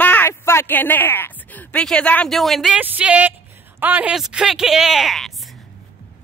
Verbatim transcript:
my fucking ass because I'm doing this shit on his crooked ass.